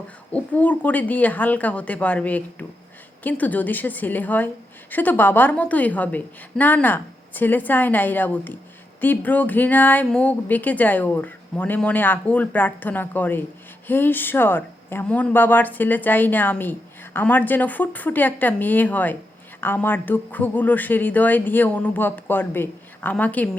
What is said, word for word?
উপুর করে দিয়ে হালকা হতে পারবে একটু। কিন্তু যদি সে ছেলে হয়, সে তো বাবার মতোই হবে। না না, ছেলে চায় না ইরাবতী। তীব্র ঘৃণায় মুখ বেঁকে যায় ওর, মনে মনে আকুল প্রার্থনা করে, হে ঈশ্বর, এমন বাবার ছেলে চাই না আমি। আমার যেন ফুটফুটে একটা মেয়ে হয়, আমার দুঃখগুলো সে হৃদয় দিয়ে অনুভব করবে, আমাকে